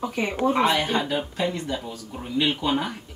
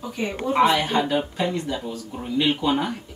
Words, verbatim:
Okay, what was I it? had a penis that was growing. Nilikuwa na